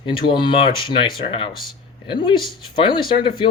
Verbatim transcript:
into a much nicer house. And we finally started to feel